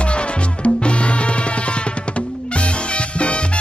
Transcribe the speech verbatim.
(no speech)